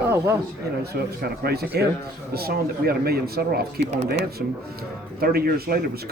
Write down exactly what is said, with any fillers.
Oh, well, you know, so it was kind of crazy. And the song that we had a million settled off, Keep On Dancing, thirty years later was